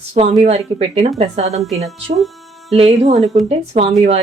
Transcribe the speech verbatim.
స్వామివారికి పెట్టిన ప్రసాదం తినచ్చు. లేదు అనుకుంటే స్వామివారి